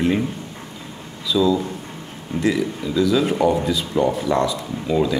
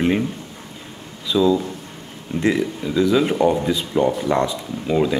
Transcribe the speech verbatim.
So the result of this block lasts more than